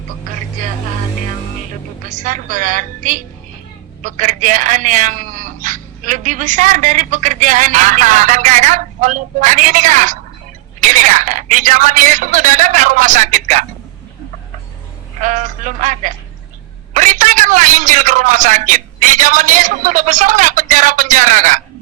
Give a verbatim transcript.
pekerjaan yang lebih besar berarti pekerjaan yang lebih besar dari pekerjaan yang dilakukan kan, oleh Tuhan Yesus. Gini kak, gini kak, di zaman Yesus sudah ada nggak rumah sakit kak? Uh, belum ada. Beritakanlah Injil ke rumah sakit. Di zaman Yesus sudah besar nggak penjara-penjara kak?